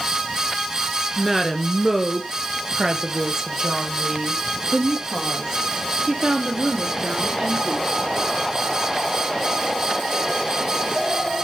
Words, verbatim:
Madam Mope, cried the voice of John Lee. Then he paused. He found the room was found empty.